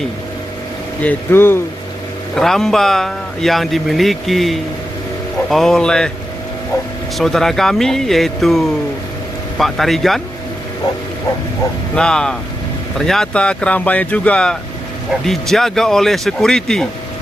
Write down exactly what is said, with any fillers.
yaitu keramba yang dimiliki oleh saudara kami, yaitu Pak Tarigan. Nah, ternyata kerambanya juga dijaga oleh security